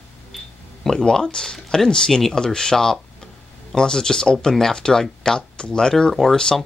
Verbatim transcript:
Wait, what? I didn't see any other shop. Unless it's just open after I got the letter or something.